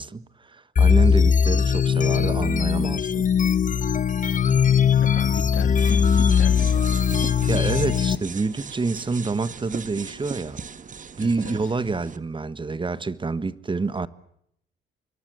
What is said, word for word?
Annem de bitleri çok severdi, anlayamazdım. Bitter, bitter. Ya evet, işte büyüdükçe insanın damak tadı değişiyor ya. Bir yola geldim bence de gerçekten bitlerin